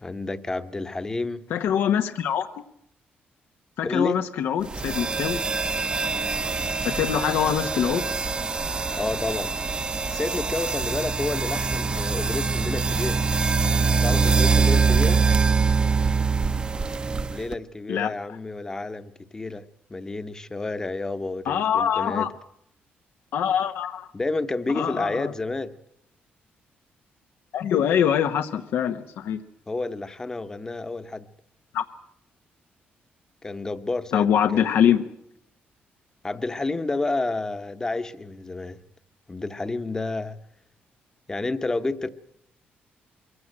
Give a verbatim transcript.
عندك عبد الحليم. فاكر هو ماسك العود فاكر هو ماسك العود سيد مكاوي. فاكر له حاجه وهو ماسك العود؟ اه طبعا. سيد مكاوي خلي بالك هو اللي لحن اغنيه الليله الكبيره. تعرف اغنيه الليله الكبيره؟ الليله الكبيره لا. يا عمي والعالم كتيره مليان الشوارع يابا والرزق آه انت نادر. اه اه دايما كان بيجي في اه الاعياد اه زمان. ايوه ايوه ايوه حصل فعلا صحيح. هو اللي لحنها وغناها اول حد. كان جبار طب سيد وعبد مكاوي. الحليم؟ عبد الحليم ده بقى ده عشقي من زمان. عبد الحليم ده يعني انت لو جيت